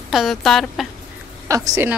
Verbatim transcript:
Tato tarpe. Oxy